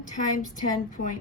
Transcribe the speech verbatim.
times ten point